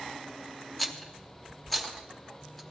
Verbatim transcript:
(no speech)